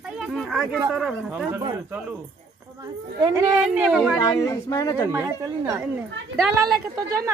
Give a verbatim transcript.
आगे सर चलो एने एने इसमें ना चलिए डाला लेके तो जाना।